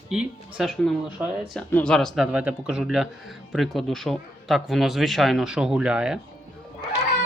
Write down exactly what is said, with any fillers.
І все, що нам лишається, ну зараз, да, давайте я покажу для прикладу, що так воно звичайно, що гуляє.